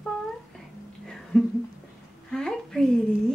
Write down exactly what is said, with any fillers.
Hi, pretty.